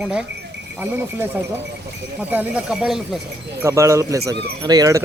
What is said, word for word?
ಅಲ್ಲೂ ಪ್ಲೇಸ್ ಆಯಿತು ಮತ್ತು ಅಲ್ಲಿಂದ ಕಬ್ಬಾಳಲ್ಲೂ ಪ್ಲೇಸ್ ಆಯಿತು ಕಬ್ಬಾಳಲ್ಲೂ ಪ್ಲೇಸ್ ಆಗಿದೆ ಅಂದರೆ ಎರಡು